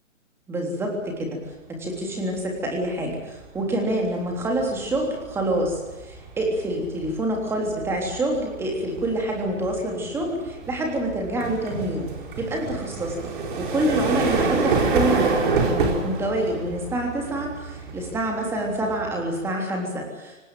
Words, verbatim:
بالضبط كده، ما تشتتش نفسك في أي حاجة، وكمان لمّا تخلّص الشغل خلاص اقفل تليفونك خالص بتاع الشغل، اقفل كل حاجة متواصلة بالشغل لحد ما ترجع له تاني يوم، يبقى أنت خصصت، وكل العُملا اللي عندك هتكون يعني متواجد من الساعة تسعة للساعة مثلًا سبعة أو للساعة خمسة